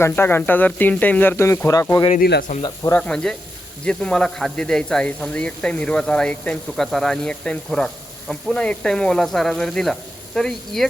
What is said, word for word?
घंटा घंटा जर तीन टाईम जर तुम्ही खुराक वगैरे दिला, समजा खुराक म्हणजे जे तुम्हाला खाद्य द्यायचं आहे, समजा एक टाईम हिरवा चारा, एक टाईम सुका चारा आणि एक टाईम खुराक आणि पुन्हा एक टाईम ओला चारा जर दिला, तर एक